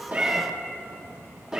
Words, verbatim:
(no speech)